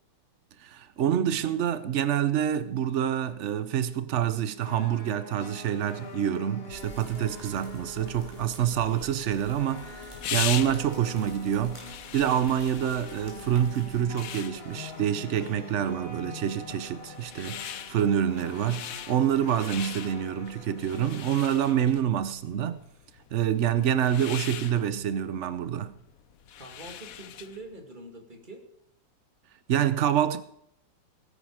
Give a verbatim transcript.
Onun dışında genelde burada e, fast food tarzı işte hamburger tarzı şeyler yiyorum. İşte patates kızartması. Çok aslında sağlıksız şeyler ama yani onlar çok hoşuma gidiyor. Bir de Almanya'da e, fırın kültürü çok gelişmiş. Değişik ekmekler var böyle çeşit çeşit işte fırın ürünleri var. Onları bazen işte deniyorum, tüketiyorum. Onlardan memnunum aslında. E, yani genelde o şekilde besleniyorum ben burada. Kahvaltı kültürleri ne durumda peki? Yani kahvaltı